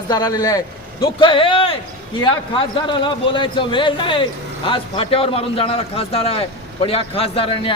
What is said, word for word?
खासदार आलेले आहे. दुःख हे की या खासदाराला बोलायचं वेळ नाही. आज फाट्यावर मारून जाणारा खासदार आहे, पण या खासदारांनी